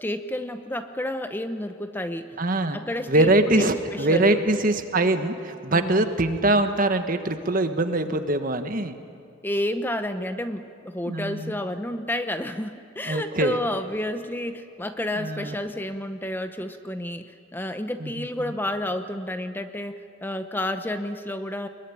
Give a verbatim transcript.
స్టేట్‌కెళ్ళినప్పుడు అక్కడ ఏం దొరుకుతాయి? ఆ! అక్కడ స్ట్రీట్ ఫుడ్ వెరైటీస్, ఏం special? Varieties is fine. But ఆ! తింటా ఉంటారంటే ట్రిప్‌లో ఇబ్బందయిపోద్దేమో అని. ఏం కాదండి. అంటే హోటల్స్ ఆ! అవన్నీ ఉంటాయి గదా! So, okay. ఆబ్వియస్‌లీ అక్కడ ఆ! స్పెషల్స్ ఏముంటాయో చూసుకొని ఆహ్, ఇంకా టీలు హుహుహు. గూడా బాగా తాగుతుంటారు. ఏంటంటే ఆహ్, కార్ జర్నీస్‌లో గూడా